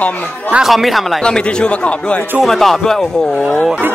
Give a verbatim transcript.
คอมหน้าคอมไม่ทำอะไรต้องมีทิชชู่ประกอบด้วยทิชชู่มาตอบด้วยโอ้โห